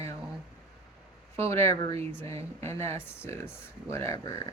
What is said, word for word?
for whatever reason, and that's just whatever.